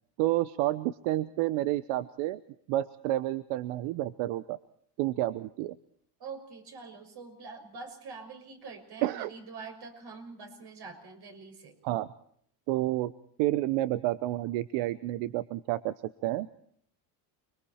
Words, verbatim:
तो short distance पे मेरे हिसाब से बस ट्रेवल करना ही बेहतर होगा। तुम क्या बोलती हो? ओके चलो, सो बस ट्रैवल ही करते हैं, हरिद्वार तक हम बस में जाते हैं दिल्ली से। हाँ, तो फिर मैं बताता हूँ आगे की आइटनरी पे अपन क्या कर सकते हैं।